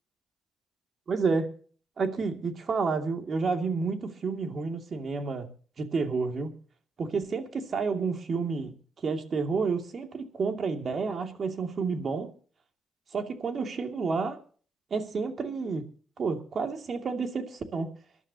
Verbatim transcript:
Pois é. Aqui, e te falar, viu? Eu já vi muito filme ruim no cinema de terror, viu? Porque sempre que sai algum filme que é de terror, eu sempre compro a ideia, acho que vai ser um filme bom. Só que quando eu chego lá, é sempre, pô, quase sempre uma decepção.